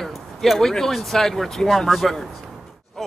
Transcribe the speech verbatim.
Yeah, we go inside where it's warmer, but